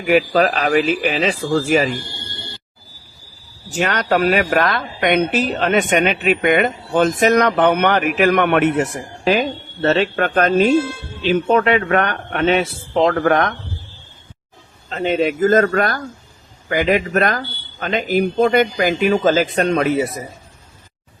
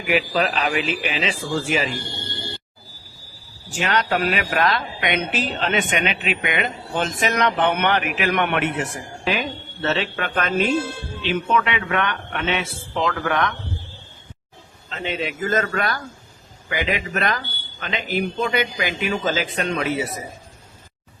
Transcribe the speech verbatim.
Gate पर आवेली NS होशियारी, જ્યાં તમને બ્રા, પેન્ટી અને સેનેટરી પેડ હોલસેલના ભાવમાં રિટેલમાં મળી જશે. અને દરેક પ્રકારની ઇમ્પોર્ટેડ બ્રા અને સ્પોટ બ્રા અને રેગ્યુલર બ્રા, પેડેડ બ્રા અને ઇમ્પોર્ટેડ પેન્ટીનું કલેક્શન મળી જશે.